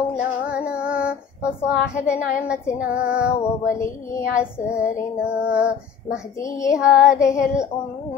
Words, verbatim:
مولانا وصاحب نعمتنا وولي عسرنا مهدي هذه الأمة